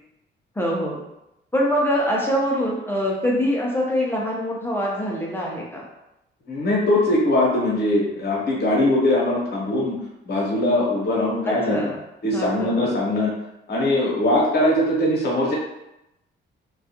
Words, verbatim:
हो, हो. पण मग अ, अशावरून अ, कधी असा काही लहान-मोठा वाद झालेला आहे का? नाही तोच एक वाद म्हणजे अगदी गाडी वगैरे आम्हाला थांबवून बाजूला उभं राहून काय अच्छा. झालं ते हां, हां, सांगणं न हां. सांगणं आणि वाद करायचा तर त्यांनी समोरच्या